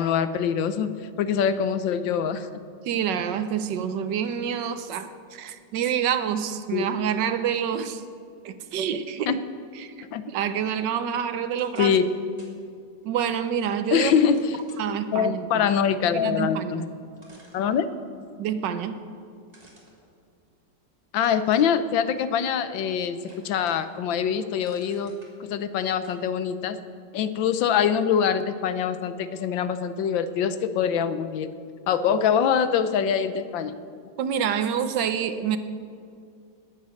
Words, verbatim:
un lugar peligroso, porque sabe cómo soy yo. Sí, la verdad es que sí, vos sos bien miedosa. Ni digamos, me vas a agarrar de los... a que salgamos, me vas a agarrar de los brazos. Sí. Bueno, mira, yo digo a España. Paranoica. De España. ¿A dónde? De España. Ah, España, fíjate que España eh, se escucha, como he visto y he oído, cosas de España bastante bonitas. E incluso hay unos lugares de España bastante que se miran bastante divertidos que podríamos ir. Aunque a vos, ¿a dónde te gustaría ir de España? Pues mira, a mí me gusta ir... Me...